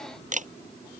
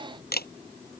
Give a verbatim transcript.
(no speech)